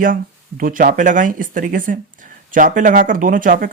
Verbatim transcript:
या दो चापे लगाई इस तरीके से, चापे लगाकर दोनों चापे